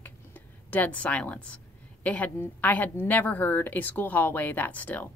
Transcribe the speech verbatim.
Dead silence. It had, I had never heard a school hallway that still.